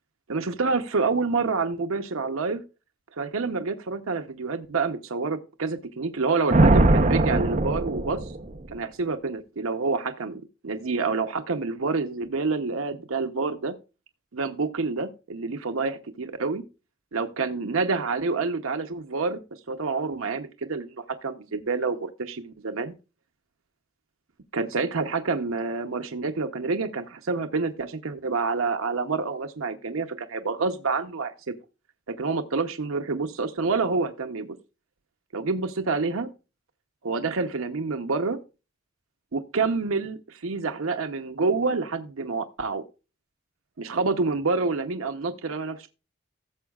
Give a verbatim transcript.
لما شفتها في اول مره على المباشر على اللايف. بس بعد كده لما رجعت اتفرجت على فيديوهات بقى متصوره بكذا تكنيك، اللي هو لو الحكم كان رجع للفار وبص كان هيحسبها بينالتي لو هو حكم نزيه، او لو حكم الفار الزباله اللي قاعد بتاع الفار ده فان بوكل ده اللي ليه فضايح كتير قوي، لو كان نده عليه وقال له تعالى شوف فار، بس هو طبعا عمره ما عامل كده لانه حكم زباله ومرتشي من زمان، كان ساعتها الحكم مارشينياك لو كان رجع كان حسبها بينالتي عشان كانت هتبقى على على مرأى ومسمع الجميع، فكان هيبقى غصب عنه وهيحسبها. لكن هو ما طلبش منه يروح يبص اصلا ولا هو اهتم يبص. لو جيت بصيت عليها هو دخل في اليمين من بره وكمل في زحلقه من جوه لحد ما وقعه، مش خبطه من بره واليمين قام نط رمى نفسه